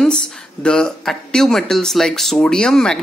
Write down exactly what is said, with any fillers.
The active metals like sodium, magnesium